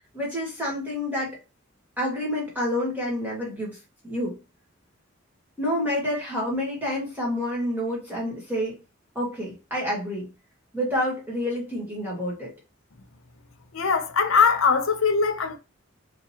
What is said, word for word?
which is something that agreement alone can never give you. No matter how many times someone nods and say, okay, I agree, without really thinking about it. Yes, and I also feel like